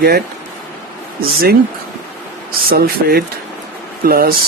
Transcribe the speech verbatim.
get zinc sulfate plus